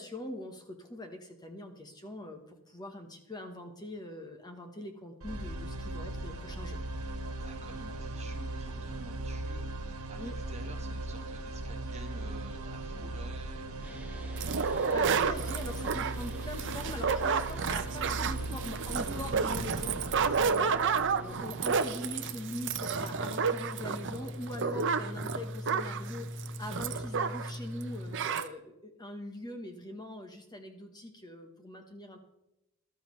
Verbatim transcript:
où on se retrouve avec cet ami en question euh, pour pouvoir un petit peu inventer, euh, inventer les contenus de, de ce qui vont être les prochains jeux. Ah, comme une petite aventure à l'extérieur, c'est une sorte d'escape game euh, dans la forêt. Oui, alors ça peut prendre plein de formes, alors pour l'instant, c'est pas une forme encore de maison. Se limite à l'intérieur de la maison, ou alors on intègre le scénario avant qu'ils arrivent chez nous. Euh, un lieu mais vraiment juste anecdotique pour maintenir un